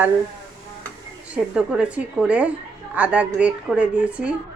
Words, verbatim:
ডাল সেদ্ধ করেছি, করে আদা গ্রেট করে দিয়েছি।